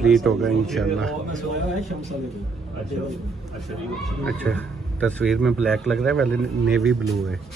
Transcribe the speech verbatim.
Complete होगा इंशाल्लाह। अच्छा, तस्वीर में ब्लैक लग रहा है, पहले नेवी ब्लू है।